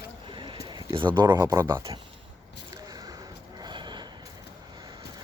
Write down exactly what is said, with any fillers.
і задорого продати.